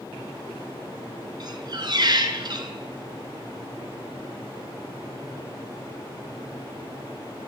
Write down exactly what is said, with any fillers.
(no speech)